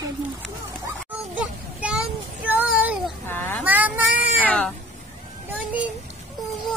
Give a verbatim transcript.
Hả? Mama. Ờ.